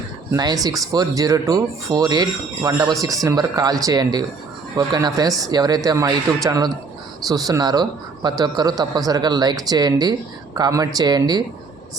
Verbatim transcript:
Nine six four zero two four eight one double six number call చేయండి. ఓకేనా friends, ఎవరైతే మా YouTube channel చూస్తున్నారో ప్రతి ఒక్కరూ తప్పనిసరిగా లైక్ చేయండి, కామెంట్ చేయండి,